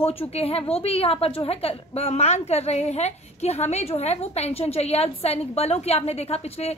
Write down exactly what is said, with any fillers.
हो चुके हैं वो भी यहाँ पर जो है कर, मांग कर रहे हैं कि हमें जो है वो पेंशन चाहिए। अर्धसैनिक बलों की आपने देखा पिछले